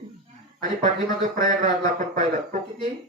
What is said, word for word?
आणि पाठीमागे प्रयागराजला आपण पाहिलं तो किती